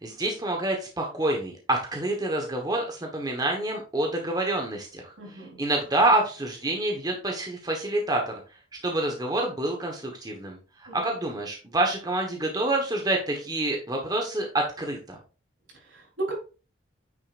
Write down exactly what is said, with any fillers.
Здесь помогает спокойный, открытый разговор с напоминанием о договоренностях. Мгм. Иногда обсуждение ведет паси- фасилитатор, чтобы разговор был конструктивным. А как думаешь, в вашей команде готовы обсуждать такие вопросы открыто? Ну,